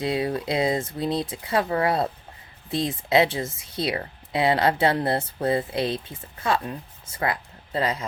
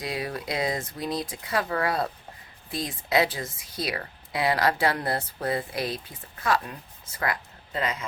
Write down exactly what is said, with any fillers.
do is we need to cover up these edges here, and I've done this with a piece of cotton scrap that I have.